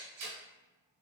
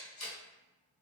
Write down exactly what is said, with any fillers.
(no speech)